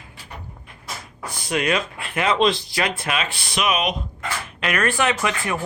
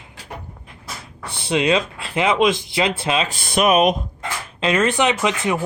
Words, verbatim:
So yep, that was Gentex. So, and the reason I put two